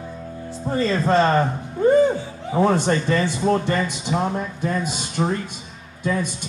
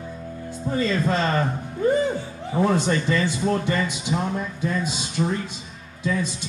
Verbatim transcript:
There's plenty of, uh, I want to say dance floor, dance tarmac, dance street, dance